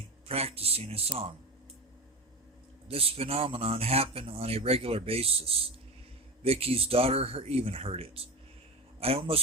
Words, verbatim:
practicing a song. This phenomenon happened on a regular basis. Vicky's daughter even heard it. I almost